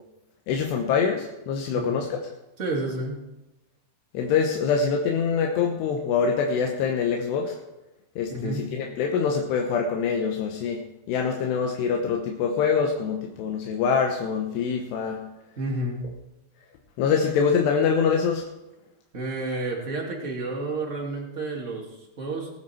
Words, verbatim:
Age of Empires, no sé si lo conozcas. Sí, sí, sí. Entonces, o sea, si no tienen una compu, o ahorita que ya está en el Xbox, este, uh-huh. si tienen Play, pues no se puede jugar con ellos o así. Ya nos tenemos que ir a otro tipo de juegos, como tipo, no sé, Warzone, FIFA. Uh-huh. No sé si te gusten también alguno de esos. Eh, fíjate que yo realmente los juegos